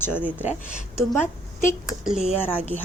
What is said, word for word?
ಹಚ್ಚೋದಿದ್ರೆ ತುಂಬ thick layer ಆಗಿ